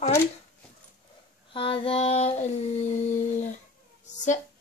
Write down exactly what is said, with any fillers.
عن هذا